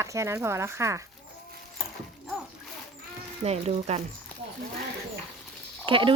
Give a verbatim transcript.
แค่นั้นพอแล้วค่ะไหนดูกันแกะดู